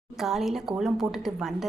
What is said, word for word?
காலையில் கோலம் போட்டுட்டு வந்த